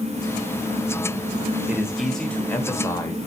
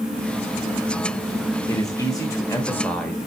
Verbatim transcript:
It is easy to emphasize